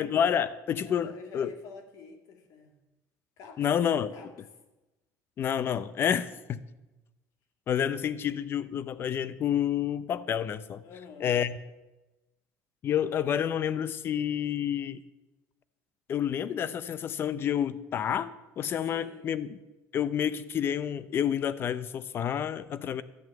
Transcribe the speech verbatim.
Agora, eu, tipo, eu já ouvi falar que, eita, caps, não, não, caps. não, não, é, mas é no sentido de, do papel higiênico papel, né, só. Aham. E eu, agora eu não lembro se eu lembro dessa sensação de eu tá, ou se é uma, me- eu meio que criei um, eu indo atrás do sofá através